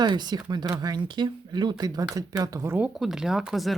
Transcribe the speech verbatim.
Вітаю всіх, мої дорогенькі. Лютий двадцять п'ятого року для Козироги.